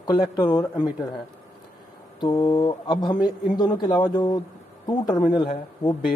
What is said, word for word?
Collector और emitter है। तो अब हमें इन दोनों के अलावा जो टू टर्मिनल है वो